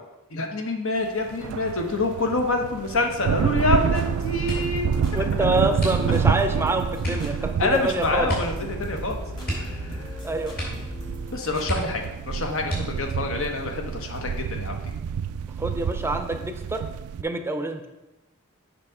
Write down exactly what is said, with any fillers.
يا ابني مين مات يا ابني مين مات؟ قلت لهم كلهم ماتوا في المسلسل. قالوا لي يا ابني انتي وانت اصلا مش عايش معاهم في الدنيا. انا مش معاهم، انا في الدنيا تانية خالص. ايوه بس رشح لي حاجه، رشح لي حاجه الفتره الجايه اتفرج عليها، انا بحب ترشيحاتك جدا يا عبدي. خد يا باشا عندك ديكستر جامد قوي، لازم